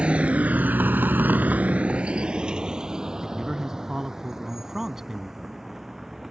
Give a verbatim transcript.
It never has a follow-foreground front anymore.